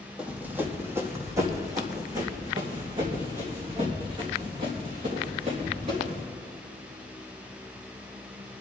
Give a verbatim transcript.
(no speech)